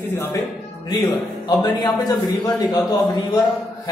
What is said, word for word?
यहाँ पे रिवर। अब मैंने यहाँ पे जब रिवर लिखा तो अब रिवर